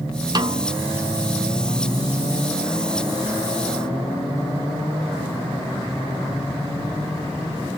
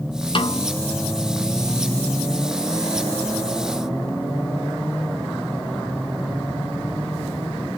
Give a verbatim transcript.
(no speech)